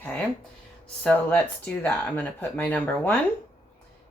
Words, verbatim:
Okay, so let's do that. I'm going to put my number one